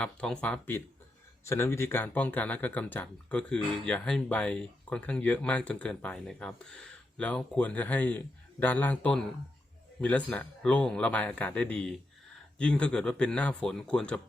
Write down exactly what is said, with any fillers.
ครับท้องฟ้าปิดฉะนั้นวิธีการป้องกันและก็กำจัดก็คืออย่าให้ใบค่อนข้างเยอะมากจนเกินไปนะครับแล้วควรจะให้ด้านล่างต้นมีลักษณะโล่งระบายอากาศได้ดียิ่งถ้าเกิดว่าเป็นหน้าฝนควรจะ